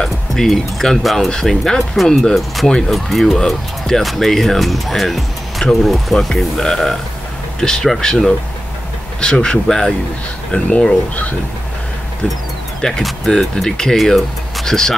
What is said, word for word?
the gun violence thing, not from the point of view of death, mayhem, and total fucking uh, destruction of social values and morals and the, dec- the, the decay of society.